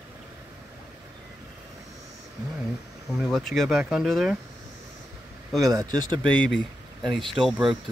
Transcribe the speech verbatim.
Alright, want me to let you go back under there? Look at that, just a baby, and he still broke the